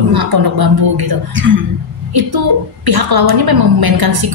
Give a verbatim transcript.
Pondok Bambu gitu. Itu pihak lawannya memang memainkan psikologi